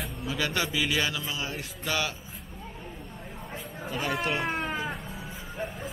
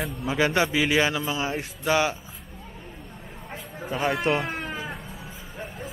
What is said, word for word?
Maganda, bilihan ng mga isda. Saka ito,